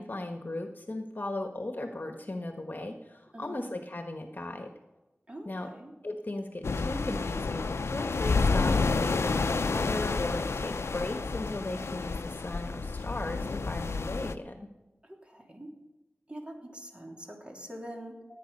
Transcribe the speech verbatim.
fly in groups and follow older birds who know the way, almost Uh-huh. like having a guide. Now, Okay. if things get too confusing, birds may stop and maybe look at the weather or take breaks until they can use the sun or stars to find their way again. Okay. Yeah, that makes sense. Okay, so then